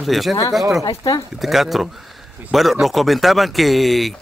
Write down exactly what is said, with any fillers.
Vicente Castro. Ahí está. Vicente Castro. Bueno, nos comentaban que,